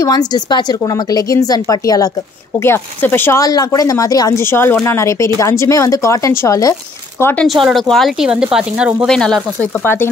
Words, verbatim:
Once dispatch இருக்கும் நமக்கு leggings and பட்டியாலாக்கு. Okay, so இப்போ ஷால்லாம் கூட இந்த மாதிரி அஞ்சு ஷால் ஒன்றா நிறைய பேர், இது அஞ்சுமே வந்து காட்டன் ஷாலு. காட்டன் ஷாலோட குவாலிட்டி வந்து பார்த்தீங்கன்னா ரொம்பவே நல்லாயிருக்கும். ஸோ இப்போ பார்த்தீங்கன்னா